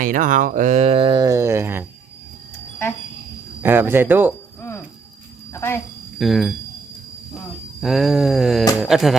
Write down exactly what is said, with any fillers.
เนาะเฮาเออไปเออไปใส่ตู้อืมเอาไปอืมเออเออ